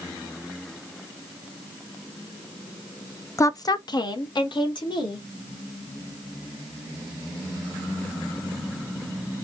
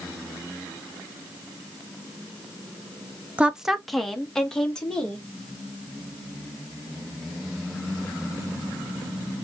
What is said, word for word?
Klopstock came and came to me.